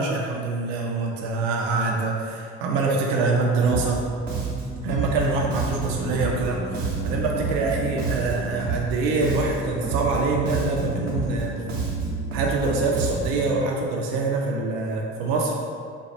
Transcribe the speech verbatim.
ماشي الحمد لله وأنت قاعد عمال أفتكر أيام الدراسة، لمّا كان الواحد ما عندوش مسؤولية وكده، بعدين بافتكر يا أخي آآ قد إيه الواحد كان صعب عليه النقلة ما بين حياته الدراسية في السعودية وحياته الدراسية هنا في ال في مصر.